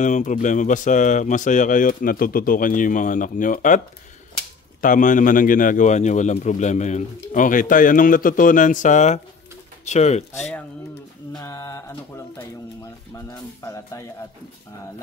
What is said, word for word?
naman problema, basta masaya kayo at natututukan niyo yung mga anak niyo at tama naman ang ginagawa niyo, walang problema yun. Okay, Tay, anong natutunan sa church? Ay, ang na ano ko lang tayo yung manampalataya at uh,